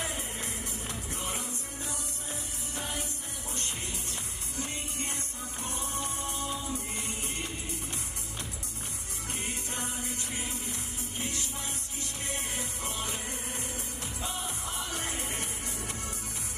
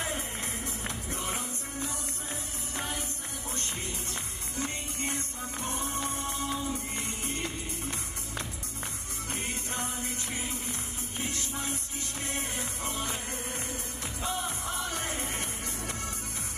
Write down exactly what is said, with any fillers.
Hiszpański śpiew, ole, o, ole.